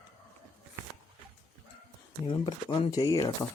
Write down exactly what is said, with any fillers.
ഇവൻ പ്രത്യേകം ചെയ്യട്ടോ.